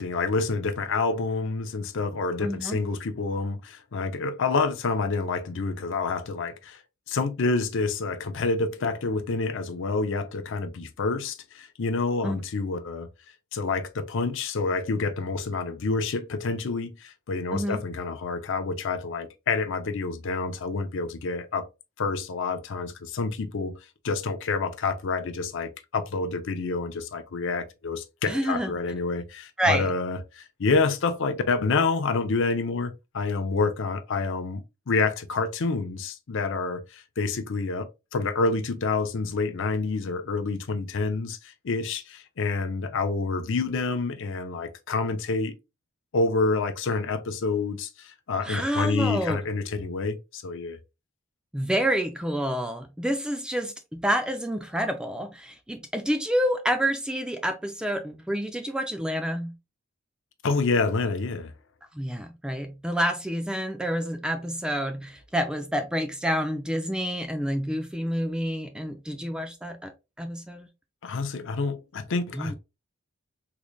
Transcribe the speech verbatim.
thing, like, listen to different albums and stuff or different Mhm. singles people own. Like, uh, a lot of the time I didn't like to do it 'cause I'll have to, like some there's this, uh, competitive factor within it as well. You have to kinda be first, you know, um, Mm. to, uh to, like, the punch, so, like, you'll get the most amount of viewership potentially, but, you know, it's Mhm. definitely kinda hard. 'Cau I would try to, like, edit my videos down so I wouldn't be able to get up first a lot of times 'cause some people just don't care about the copyright. They just, like, upload their video and just, like, react. It was getting copyright anyway. But, Right. uh, yeah, stuff like that. But now I don't do that anymore. I, um, work on I, um, react to cartoons that are basically, uh, from the early two thousands, late nineties, or early twenty tens-ish, and I will review them and, like, commentate over, like, certain episodes, uh, in a funny, kind Oh. of entertaining way. So, yeah. Very cool. This is just that is incredible. You d did you ever see the episode were you did you watch Atlanta? Oh, yeah, Atlanta, yeah. Oh, yeah, right? The last season, there was an episode that was that breaks down Disney and the Goofy movie, and did you watch that e episode? Honestly, I don't I think I